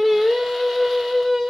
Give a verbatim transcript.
(no speech)